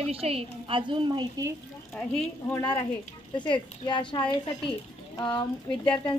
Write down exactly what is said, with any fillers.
विषयी अजून माहिती ही होणार आहे। तसेच या शाळेसाठी विद्यार्थ्यांसाठी